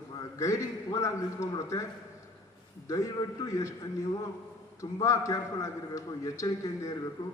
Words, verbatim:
Guiding ಪೋಲಾಗಿ ನಿಂತ್ಕೊಂಡ್ಬಿಡುತ್ತೆ. ದಯವಿಟ್ಟು ಎಷ್ಟು ನೀವು ತುಂಬ ಕೇರ್ಫುಲ್ ಆಗಿರಬೇಕು, ಎಚ್ಚರಿಕೆಯಿಂದ ಇರಬೇಕು.